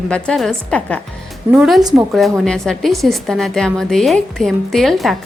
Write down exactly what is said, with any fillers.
लिंबाचा रस टाका। नूडल्स मोकळ्या होण्यासाठी शिजताना त्यामध्ये एक थेंब तेल टाका।